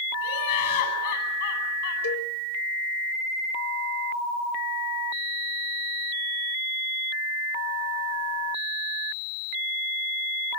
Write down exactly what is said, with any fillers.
(no speech)